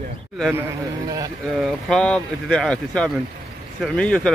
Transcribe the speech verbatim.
خاض اذاعات يساهم تسعمية وثلاثين